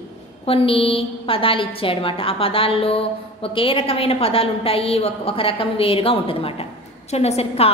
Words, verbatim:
కొన్ని పదాలు ఇచ్చాడనమాట. ఆ పదాల్లో ఒకే రకమైన పదాలు ఉంటాయి, ఒక రకం వేరుగా ఉంటుంది అన్నమాట. చూడండి ఒకసారి కా